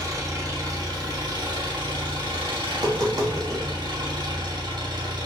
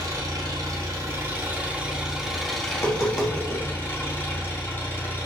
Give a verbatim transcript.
(no speech)